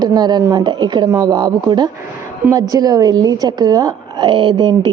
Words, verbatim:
అంటున్నారనమాట. ఇక్కడ మా బాబు కూడా మధ్యలో వెళ్ళి చక్కగా ఏదేంటి